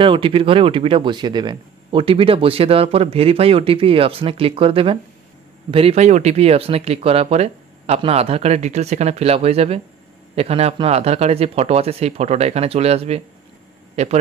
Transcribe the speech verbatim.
ওটিপির ঘরে ওটিপিটা বসিয়ে দেবেন। ওটিপিটা বসিয়ে দেওয়ার পরে ভেরিফাই ওটিপি এই অপশানে ক্লিক করে দেবেন। ভেরিফাই ওটিপি এই অপশানে ক্লিক করার পরে আপনার আধার কার্ডের ডিটেলস এখানে ফিল আপ হয়ে যাবে। এখানে আপনার আধার কার্ডে যে ফটো আছে সেই ফটোটা এখানে চলে আসবে। এরপরে